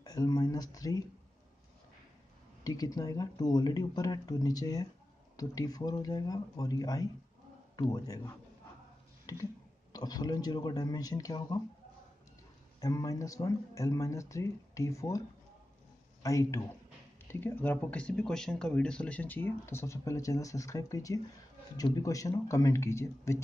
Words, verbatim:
L minus three, T कितना आएगा, to already ऊपर है, टू नीचे है तो टी फोर हो जाएगा और ये आई टू हो जाएगा। ठीक है, तो एप्सिलॉन जीरो का डायमेंशन क्या होगा, M minus one, L minus three, T four, I to. ठीक है, अगर आपको किसी भी क्वेश्चन का वीडियो सॉल्यूशन चाहिए तो सबसे पहले चैनल सब्सक्राइब कीजिए, जो भी क्वेश्चन हो कमेंट कीजिए।